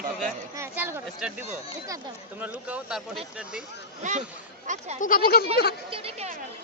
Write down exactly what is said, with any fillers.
হ্যাঁ চালু করো স্টার্ট দিব স্টার্ট দাও তোমরা লুকাও তারপর স্টার্ট দিই না আচ্ছা পোকা পোকা পোকা কেউ দেখে না